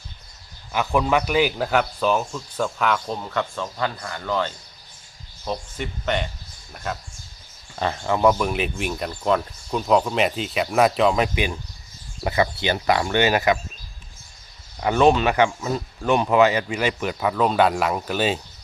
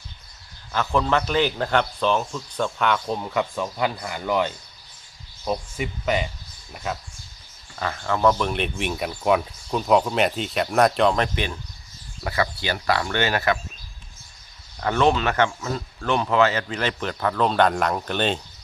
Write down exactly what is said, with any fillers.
อาคนมักเลขนะครับสองพฤษภาคมครับสองพันห้าร้อยหกสิบแปดนะครับอ่ะเอามาเบิ่งเลขวิ่งกันก่อนคุณพ่อคุณแม่ที่แคปหน้าจอไม่เป็นนะครับเขียนตามเลยนะครับอ่ะล่มนะครับมันล่มเพราะว่าแอดวิไลเปิดพัดล่มด้านหลังกันเลย